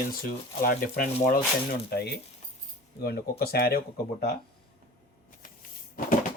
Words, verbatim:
అలా different models అన్నీ ఉంటాయి. ఇదిగోండి ఒక్కొక్క శారీ ఒక్కొక్క బుట్ట.